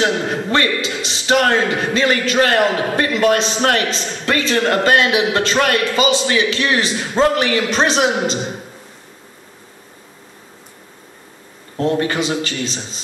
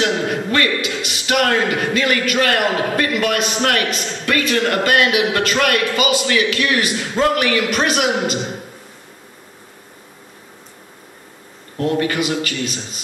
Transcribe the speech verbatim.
whipped, stoned, nearly drowned, bitten by snakes, beaten, abandoned, betrayed, falsely accused, wrongly imprisoned. All because of Jesus.